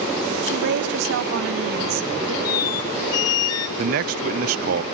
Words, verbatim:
She raised herself on her knees. The next witness call